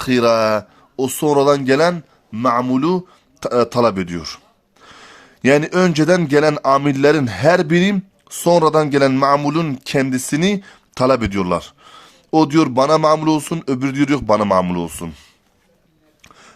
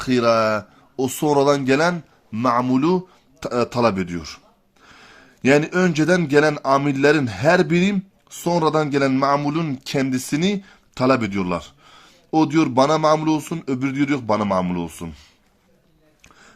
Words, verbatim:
kıra, o sonradan gelen ma'mulu e, talep ediyor. Yani önceden gelen amillerin her biri sonradan gelen ma'mulun kendisini talep ediyorlar. O diyor bana mamul olsun, öbürü diyor yok bana mamul olsun.